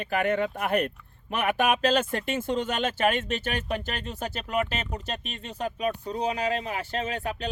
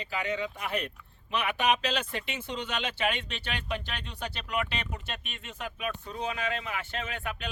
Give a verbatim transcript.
कार्यरत आहेत. मग आता आपल्याला सेटिंग सुरू झालं, चाळीस बेचाळीस पंचेचाळीस दिवसाचे प्लॉट आहे, पुढच्या तीस दिवसात प्लॉट सुरू होणार आहे. मग अशा वेळेस आपल्याला